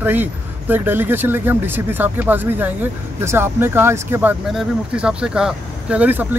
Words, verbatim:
रही तो एक डेलीगेशन लेके हम डीसीपी साहब के पास भी जाएंगे। जैसे आपने कहा, इसके बाद मैंने अभी मुफ्ती साहब से कहा कि अगर इस